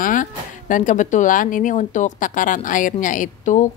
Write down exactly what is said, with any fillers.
Dan kebetulan ini untuk takaran airnya itu